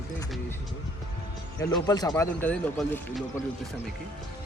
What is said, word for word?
లోపల సమాధి ఉంటుంది, లోపల లోపల చూపిస్తాను మీకు.